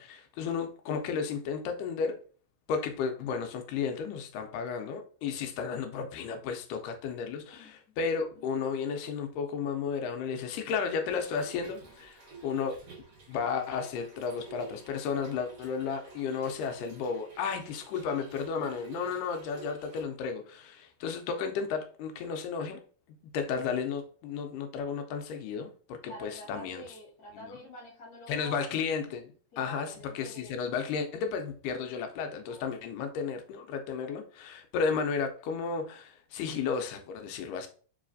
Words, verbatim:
Entonces uno como que los intenta atender porque pues bueno, son clientes, nos están pagando y si están dando propina pues toca atenderlos, pero uno viene siendo un poco más moderado, uno le dice, sí, claro, ya te la estoy haciendo, uno va a hacer tragos para otras personas, bla, bla, bla, y uno se hace el bobo. Ay, discúlpame, perdóname. No, no, no, ya, ya ahorita te lo entrego. Entonces toca intentar que no se enojen. De Tardales no, no, no trago no tan seguido, porque Claro, pues tratar también de, tratar de ir manejándolo se nos va el con, cliente. Ajá, sí, porque si se nos va el cliente, pues pierdo yo la plata. Entonces también mantenerlo, retenerlo, pero de manera como sigilosa, por decirlo así.